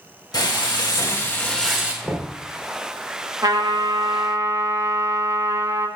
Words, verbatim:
(no speech)